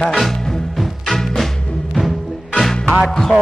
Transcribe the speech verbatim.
I call